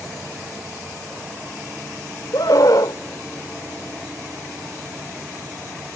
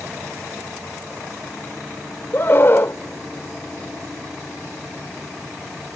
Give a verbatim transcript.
(no speech)